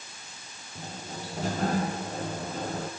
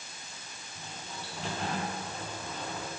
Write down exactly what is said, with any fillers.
(no speech)